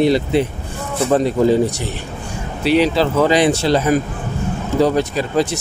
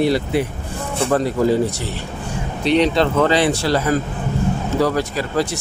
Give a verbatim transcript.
नहीं लगते तो बंदे को लेने चाहिए। तो ये इंटर हो रहे हैं इंशाल्लाह हम दो बजकर पच्चीस